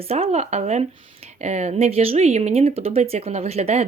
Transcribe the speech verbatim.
в'язала, але не в'яжу її, мені не подобається, як вона виглядає